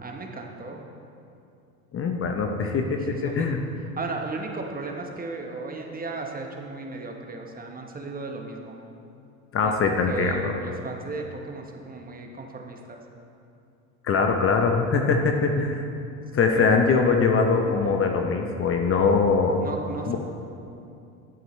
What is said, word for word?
A mí me encantó. Mm, bueno, Ahora, el único problema es que hoy en día se ha hecho muy mediocre, o sea, no han salido de lo mismo. ah, sí, te Siento que entiendo. los fans de Pokémon son como muy conformistas. Claro, claro. Se, se han llevo- llevado como de lo mismo y No, no, no,